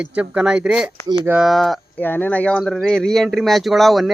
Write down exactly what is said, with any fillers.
ಹೆಚ್ಚಪ್ ಕನ ಐತ್ರಿ ಈಗ ಏನೇನ್ ಆಗ್ಯಾವ ಅಂದ್ರಿ ರೀ ಎಂಟ್ರಿ ಮ್ಯಾಚ್ಗಳ ಒಂದೇ